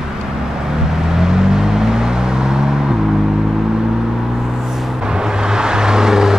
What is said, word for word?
(no speech)